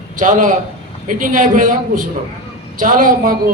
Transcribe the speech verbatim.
చాలా మీటింగ్ అయిపోయేదాకా కూర్చున్నాం. చాలా మాకు